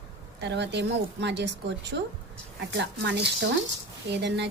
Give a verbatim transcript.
తర్వాత ఏమో ఉప్మా చేసుకోవచ్చు. అట్లా మన ఇష్టం ఏదన్నా